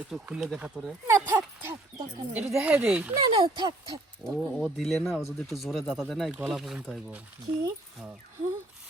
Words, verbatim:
একটু খুলে দেখা তোরে না থাক থাক দরকার নেই একটু দেখাই দেই না না থাক থাক ও ও দিলে না ও যদি একটু জোরে দাতা দেয় না গলা পর্যন্ত আইবো কি হ্যাঁ